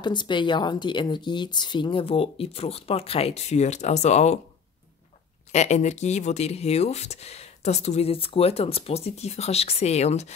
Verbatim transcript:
lebensbejahende Energie zu finden, die in die Fruchtbarkeit führt. Also auch eine Energie, die dir hilft, dass du wieder das Gute und das Positive kannst sehen. Und